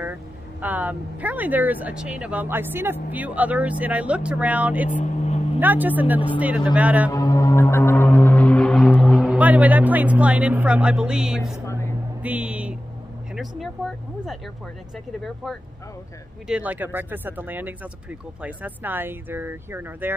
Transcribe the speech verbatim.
Um, apparently there's a chain of them. I've seen a few others and I looked around. It's not just in the state of Nevada. By the way, that plane's flying in from, I believe, the Henderson Airport? What was that airport? Executive Airport? Oh, okay. We did like a breakfast at the landings. That was a pretty cool place. That's neither here nor there.